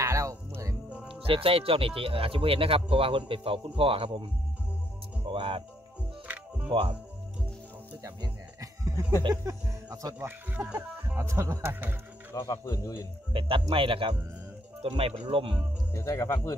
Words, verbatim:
แล้วเมื่อไหร่เสียใจเจ้าหน้าที่อาจจะไม่เห็นนะครับเพราะว่าคนไปเฝ้าคุณพ่อครับผมเพราะว่าคุณพ่อคือจำเห็นเนี่ยเอาสดวะเอาสดวะรอฟักพื้นอยู่ยินไปตัดไม้แล้วครับต้นไม้เป็นล่มเดี๋ยวใช้กับฟักพื้น